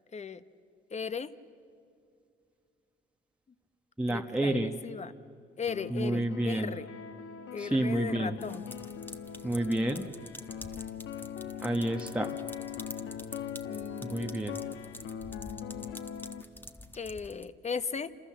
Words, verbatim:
Eh, R, La creo que la R R. sí va. R, Muy R, bien. R. Sí, R muy de bien. ratón. Muy bien. Ahí está. Muy bien. Eh, S,